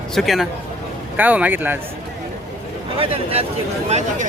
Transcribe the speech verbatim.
सुक्या ना काय हो मागितलं आज